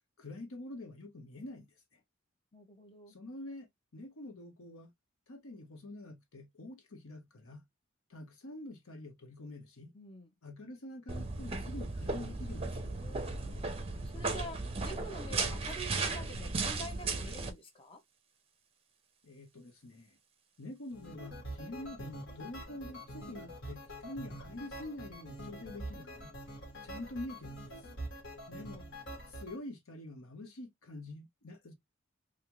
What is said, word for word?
暗いところではよく見えないんですね。なるほど。その上、猫の瞳孔は縦に細長くて大きく開くから、たくさんの光を取り込めるし、うん、明るさが変わってもすぐに確認できるんですよ。それじゃあ、猫の目を明るいだけで問題なく見えるんですか？えっとですね、猫の目は昼までに瞳孔が細くなって光が入りすぎないように調整できるから、ちゃんと見えてるんです。でも、強い光が眩しい感じな、